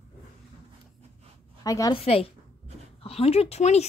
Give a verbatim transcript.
I gotta say, one hundred twenty